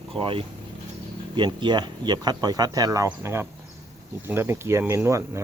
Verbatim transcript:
คอยเปลี่ยนเกียร์เหยียบคลัตช์ปล่อยคลัตช์แทนเรานะครับจริงๆแล้วเป็นเกียร์เมนนวลนะ